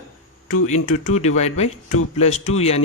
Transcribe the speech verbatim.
two into two divide by two plus two यानी